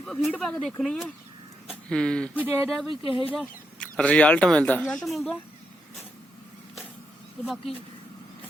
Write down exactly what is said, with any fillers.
feedback ਦੇਖਣੀ ਆ ਹੂੰ ਵੀ ਦੇਖਦਾ ਵੀ ਕਿਹੋ ਜਿਹਾ ਰਿਜ਼ਲਟ ਮਿਲਦਾ ਰਿਜ਼ਲਟ ਮਿਲਦਾ ਤੇ ਬਾਕੀ